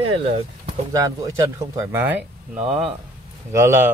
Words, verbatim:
Là không gian duỗi chân không thoải mái, nó giê lờ